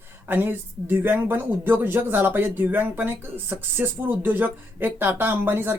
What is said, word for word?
आणि दिव्यांग पण उद्योजक झाला पाहिजे, दिव्यांग पण एक सक्सेसफुल उद्योजक, एक टाटा अंबानी सारखे